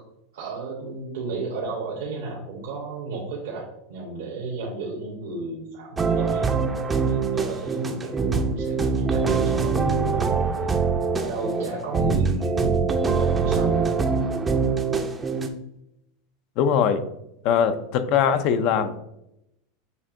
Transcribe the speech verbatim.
Ở tôi nghĩ ở đâu ở thế giới nào cũng có một cái rạp nhằm để giam giữ những người phạm tội đó. Vì vậy mình sẽ không tránh ở đâu chả có người sống. Đúng rồi. Ờ, thực ra thì là